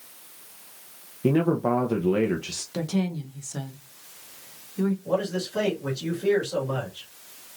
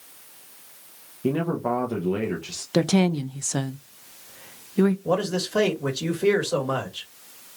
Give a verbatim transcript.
He never bothered later to... D'Artagnan, he said. You were... What is this fate which you fear so much?